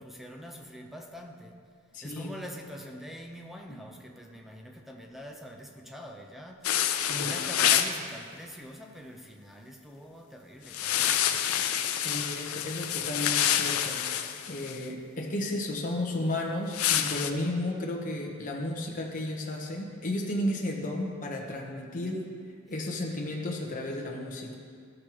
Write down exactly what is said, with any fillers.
pusieron a sufrir bastante. Sí. Es como la situación de Amy Winehouse, que pues me imagino que también la debes haber escuchado. Ella tuvo una carrera musical preciosa, pero el final estuvo terrible. Sí, eso es totalmente cierto. Eh, es que es eso, somos humanos y por lo mismo creo que la música que ellos hacen, ellos tienen ese don para transmitir esos sentimientos a través de la música.